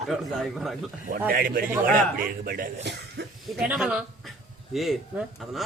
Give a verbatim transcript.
பொண்டாடி பறிச்சு கூட அப்படி இருக்க மாட்டாங்க. இப்ப என்ன பண்ணலாம்? ஏய் அதனால